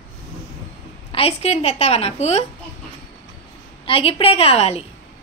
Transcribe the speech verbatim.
Ice cream తెస్తావా నాకు? నాకు ఇప్పుడే కావాలి.